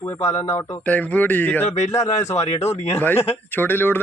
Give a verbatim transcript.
ਟੈਂਪੂਏ ਪਾ ਲੈਣਾ auto tempo ਠੀਕ ਆ ਵਿਹਲਾ ਨਾਲ ਸਵਾਰੀਆਂ ਢੋਲੀਆਂ ਬਾਈ ਛੋਟੇ ਲੋਡ